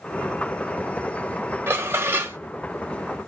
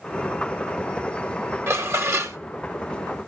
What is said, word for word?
(no speech)